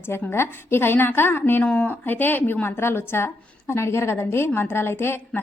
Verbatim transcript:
ప్రత్యేకంగా. ఇక అయినాక నేను అయితే మీకు మంత్రాలు వచ్చా అని అడిగారు కదండి. మంత్రాలు అయితే